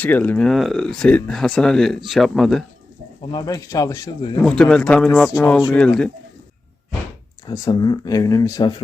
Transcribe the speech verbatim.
geldim ya. Seyit, Hasan Ali şey yapmadı. Onlar belki çalıştırdı. Muhtemel tahminim aklıma oldu geldi. Hasan'ın evine misafir